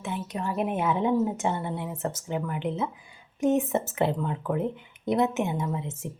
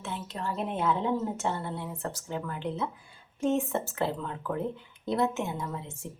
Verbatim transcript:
Thank you. ಹಾಗೆಯೇ ಯಾರೆಲ್ಲ ನನ್ನ ಚಾನಲನ್ನು ಏನು ಸಬ್ಸ್ಕ್ರೈಬ್ ಮಾಡಲಿಲ್ಲ ಪ್ಲೀಸ್ ಸಬ್ಸ್ಕ್ರೈಬ್ ಮಾಡ್ಕೊಳ್ಳಿ. ಇವತ್ತಿನ ನಮ್ಮ ರೆಸಿಪಿ